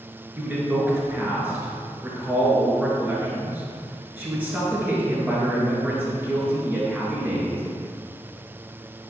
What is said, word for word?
He would invoke the past, recall old recollections. She would supplicate him by the remembrance of guilty yet happy days.